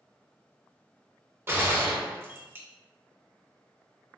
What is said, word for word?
(no speech)